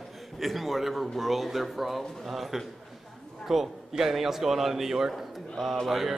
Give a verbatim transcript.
in whatever world they're from. Uh-huh. Cool. You got anything else going on in New York uh, while you're here?